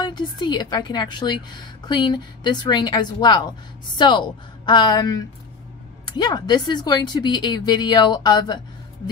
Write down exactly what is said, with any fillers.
I wanted to see if I can actually clean this ring as well. So, um, yeah, this is going to be a video of